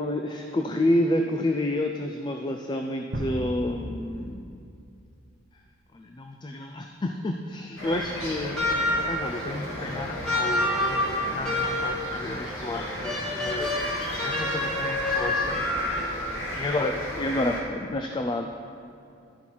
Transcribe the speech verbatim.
Corrida, corrida e eu temos uma relação muito. Olha, não muito agradável. Eu acho que. Mas olha, tenho que treinar ou. E agora, e agora, na escalada?